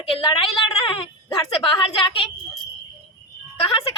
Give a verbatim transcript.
के लड़ाई लड़ रहा है घर से बाहर जाके। कहाँ से